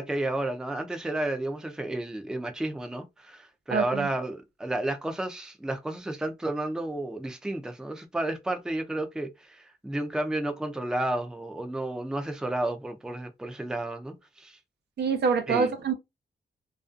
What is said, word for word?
que hay ahora, ¿no? Antes era, digamos, el, fe- el, el machismo, ¿no? Pero Okay. ahora la- las cosas, las cosas se están tornando distintas, ¿no? Es, pa- es parte, yo creo que, de un cambio no controlado o, o no, no asesorado por, por, ese por ese lado, ¿no? Sí, sobre todo eso Eh,